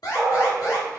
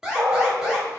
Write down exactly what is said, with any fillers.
(no speech)